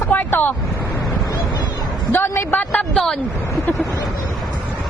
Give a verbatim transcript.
Kwarto. Doon, may bathtub doon.